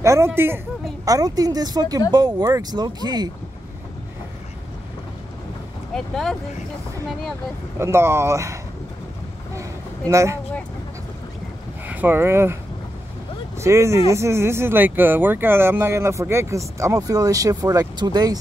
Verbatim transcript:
I don't think I don't think this fucking boat works, low key. It does. It's just too many of us. No. Not for real. Seriously, this is this is like a workout that I'm not gonna forget because I'm gonna feel this shit for like two days.